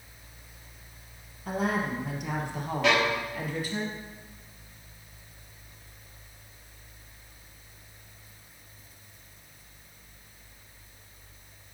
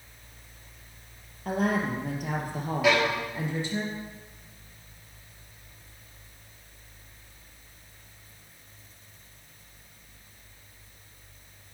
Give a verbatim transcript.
Aladdin went out of the hall and returned.